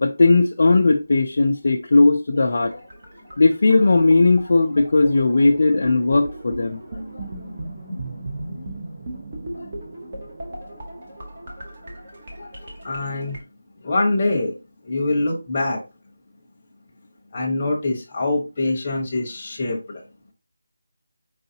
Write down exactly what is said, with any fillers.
but things earned with patience stay close to the heart. They feel more meaningful because you waited and worked for them. And one day you will look back and notice how patience is shaped